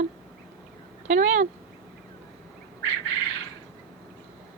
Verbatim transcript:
Turn around.